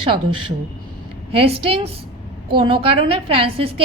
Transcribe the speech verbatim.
সদস্য। হেস্টিংস কোনো কারণে ফ্রান্সিসকে